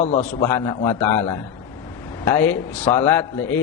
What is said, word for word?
Allah Subhanahu wa taala. Ai salat li